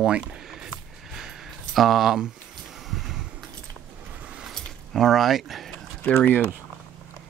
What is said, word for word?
point. Um, all right, there he is.